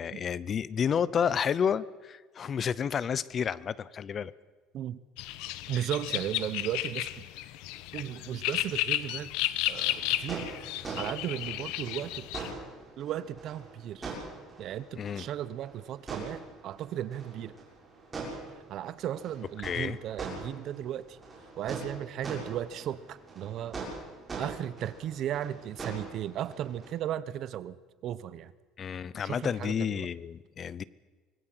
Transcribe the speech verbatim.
يعني دي دي نقطة حلوة ومش هتنفع لناس كتير عامة، خلي بالك. مم. بالظبط، يعني لما دلوقتي الناس مش بس بتغير دماغ آه، كتير، على قد ما ان برضه الوقت الوقت بتاعه كبير. يعني انت امم بتشغل دماغك لفتره ما اعتقد انها كبيره، على عكس مثلا اوكي. الجيل ده الجيل ده دلوقتي وعايز يعمل حاجه دلوقتي شوك، اللي هو اخر التركيز يعني ثانيتين، اكتر من كده بقى انت كده زودت اوفر يعني. امم عامة شوف لك حاجه تانيه بقى. دي يعني دي